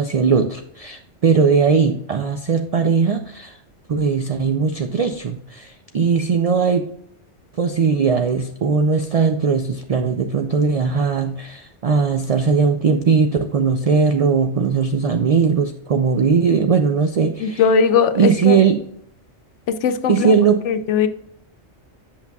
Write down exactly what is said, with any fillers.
hacia el otro. Pero de ahí a ser pareja, pues hay mucho trecho. Y si no hay posibilidades o no está dentro de sus planes de pronto viajar, a estarse allá un tiempito, conocerlo, conocer sus amigos, cómo vive, bueno, no sé. Yo digo, Y es si que, él, es que es y si complejo él no, porque yo